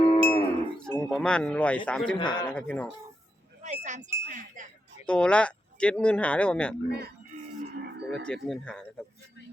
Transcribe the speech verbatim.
สูงประมาณร้อยสามสิบห้านะครับพี่น้องร้อยสามสิบห้าจ้ะตัวละเจ็ดหมื่นห้าได้บ่แม่ตัวละเจ็ดหมื่นห้านะครับ